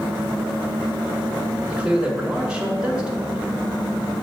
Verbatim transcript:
Clear the garage, show next time.